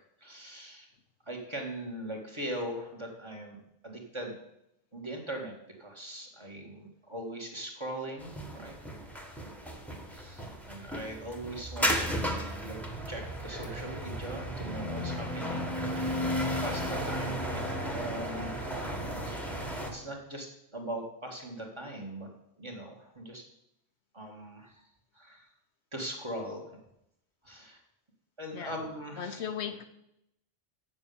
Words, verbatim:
I can like feel that I'm addicted in the internet because I'm always scrolling, right? And I always want to like check the social media to know what's happening to pass the time. Um, it's not just about passing the time, but you know, just um to scroll. And Yeah. um Once you wake